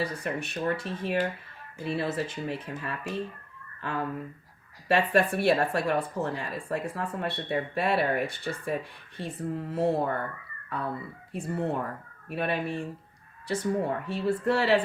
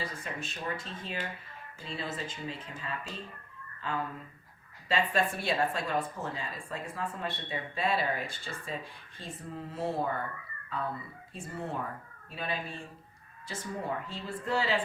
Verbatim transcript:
There's a certain surety here that he knows that you make him happy. Um, that's, that's, yeah, that's like what I was pulling at. It's like, it's not so much that they're better. It's just that he's more, um, he's more, you know what I mean? Just more. He was good as